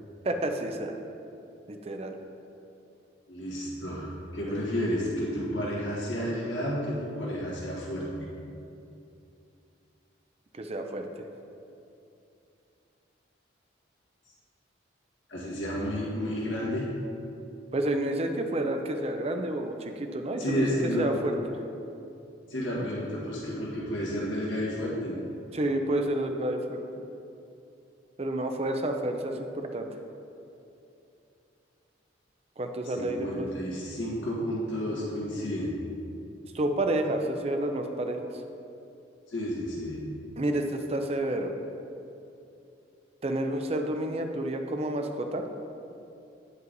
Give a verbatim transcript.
Sí, sa- literal. ¿Qué prefieres? ¿Que tu pareja sea delgada o que tu pareja sea fuerte? Que sea fuerte. Así sea muy, muy grande. Pues él me dice que fuera que sea grande o chiquito, ¿no? Yo le Sí, dije que sea sí, fuerte. sí, la pregunta, pues que porque puede ser delgada y fuerte. Sí, puede ser delgado y fuerte. Pero no, fuerza, fuerza es importante. ¿Cuánto sale ahí de fuerza? cincuenta y cinco punto dos coinciden. Estuvo parejas, ha sido de las más parejas. Sí, sí, sí. Mire, este está severo. Tener un cerdo miniatura como mascota